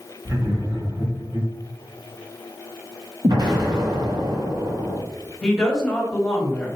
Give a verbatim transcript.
He does not belong there.